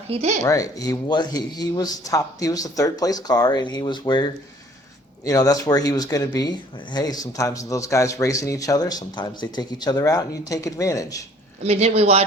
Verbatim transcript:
He did. Right. He was he, he was top. He was the third place car, and he was where, you know, that's where he was going to be. Hey, sometimes those guys racing each other. Sometimes they take each other out, and you take advantage. I mean, didn't we watch